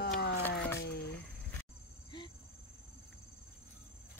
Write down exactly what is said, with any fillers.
Bye.